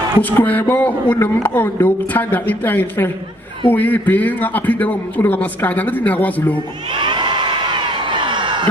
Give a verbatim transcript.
Uskwebo unomqondo ukuthanda into enhle uyibhinqa aphinde bomculo kaMaskandi angithi niyakwazi lokho